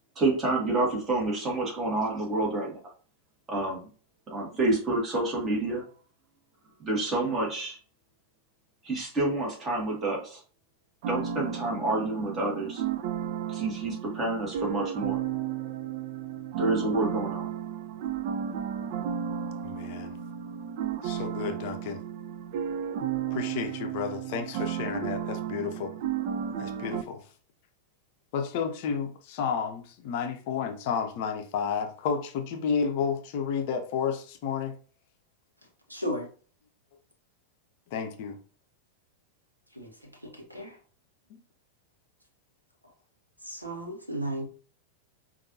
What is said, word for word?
take time, get off your phone. There's so much going on in the world right now. Um, on Facebook, social media, there's so much. He still wants time with us. Don't spend time arguing with others, because he's, he's preparing us for much more. There is a war going on. Man, so good, Duncan. Appreciate you, brother. Thanks for sharing that. That's beautiful. That's beautiful. Let's go to Psalms ninety-four and Psalms ninety-five. Coach, would you be able to read that for us this morning? Sure. Thank you. Give me a second to get there. Psalms nine.